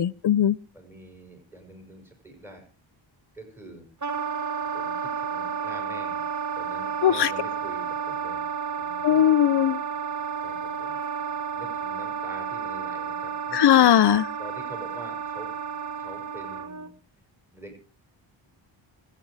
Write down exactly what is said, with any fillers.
อือฮึ มันมีอย่างหนึ่งดึงสติได้ ก็คือผมคิดถึงหน้าแม่ ตอนนั้นโอ๊แม่ยังย ไม่คุยกับผมเลย อือืม ม ใช่ครับผม นึกถึงน้ำตาที่มันไหลนะครับ นึคกถ่ึงะ ตอนที่เขาบอกว่า เขา เขาเป็นเด็ก